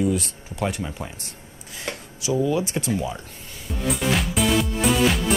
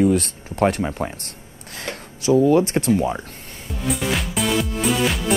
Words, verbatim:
use to apply to my plants. So let's get some water.